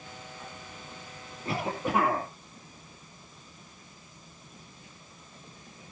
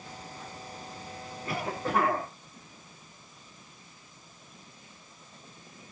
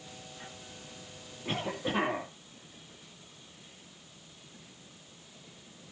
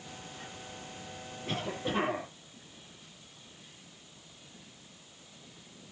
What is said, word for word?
(no speech)